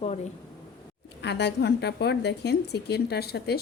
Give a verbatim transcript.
পরে। আধা ঘন্টা পর দেখেন চিকেনটার সাথে